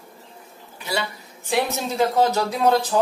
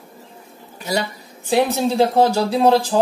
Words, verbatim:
ହେଲା सेम सेमती देखो जदि मोर छ